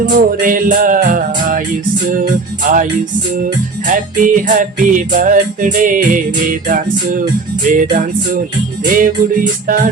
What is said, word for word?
मोरेला Ayush Ayush happy happy birthday Vedanshu Vedanshu నీకు దేవుడు ఇస్తాడు